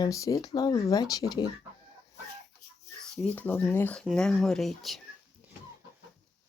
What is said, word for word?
Світло ввечері, світло в них не горить.